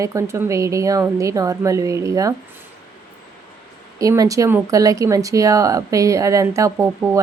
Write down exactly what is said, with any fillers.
కొంచెం వేడిగా ఉంది, నార్మల్ వేడిగా. ఈ మంచిగా ముక్కలకి మంచిగా అదంతా పోపు